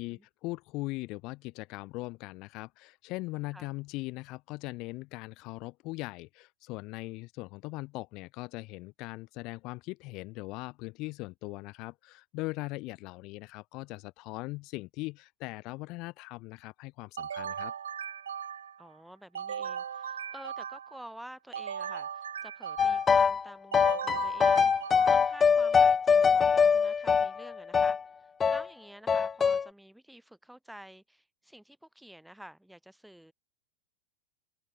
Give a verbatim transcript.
พูดคุยหรือว่ากิจกรรมร่วมกันนะครับเช่นวรรณกรรมค่ะจีนนะครับก็จะเน้นการเคารพผู้ใหญ่ส่วนในส่วนของตะวันตกเนี่ยก็จะเห็นการแสดงความคิดเห็นหรือว่าพื้นที่ส่วนตัวนะครับโดยรายละเอียดเหล่านี้นะครับก็จะสะท้อนสิ่งที่แต่ละวัฒนธรรมนะครับให้ความสำคัญครับ อ๋อแบบนี้นี่เองเออแต่ก็กลัวว่าตัวเองอะค่ะจะเผลอตีความตามมุมมองของตัวเองจนพลาดความหมายจริงของวัฒนธรรมในเรื่องอะนะคะแล้วอย่างเงี้ยนะคะพอจะมีวิธีฝึกเข้าใจสิ่งที่ผู้เขียนนะคะอยากจะสื่อ